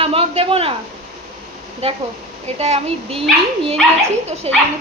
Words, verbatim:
mug দেবো না, দেখো এটা আমি দিইনি, নিয়ে নিয়েছি তো সেই জন্য